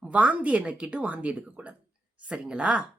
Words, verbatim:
வாந்தி நக்கிட்டு வாந்தி எடுக்கக்கூடாது. சரிங்களா?